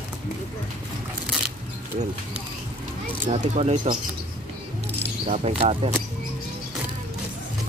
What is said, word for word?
Ayan. Natin ko ano ito. Dapat yung cutter.